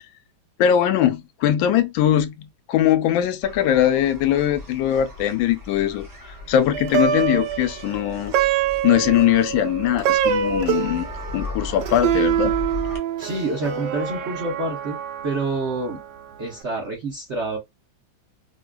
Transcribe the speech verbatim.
Pero bueno, cuéntame tú, ¿cómo, cómo es esta carrera de, de lo de, de lo de bartender y todo eso? O sea, porque tengo entendido que esto no, no es en universidad ni nada, es como un, un curso aparte, ¿verdad? Sí, o sea, como tal es un curso aparte, pero está registrado